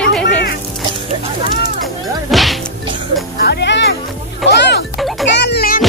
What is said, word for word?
Áo đi. Ô, can lên.